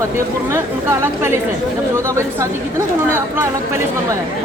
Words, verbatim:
फतेहपुर में उनका अलग पैलेस है। जब जोधाबाई ने शादी की थी ना तो उन्होंने अपना अलग पैलेस बनवाया।